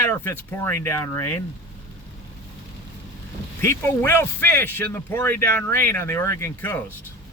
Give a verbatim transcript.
matter if it's pouring down rain. People will fish in the pouring down rain on the Oregon coast.